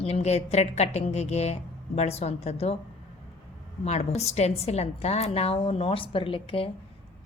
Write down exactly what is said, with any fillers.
ನಿಮಗೆ ಥ್ರೆಡ್ ಕಟ್ಟಿಂಗಿಗೆ ಬಳಸುವಂಥದ್ದು ಮಾಡಬಹುದು. ಸ್ಟೆನ್ಸಿಲ್ ಅಂತ ನಾವು ನೋಟ್ಸ್ ಬರಲಿಕ್ಕೆ